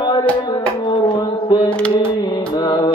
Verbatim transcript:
المرسلين